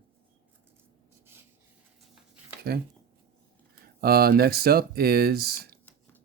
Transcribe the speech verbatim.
Okay. Uh, next up is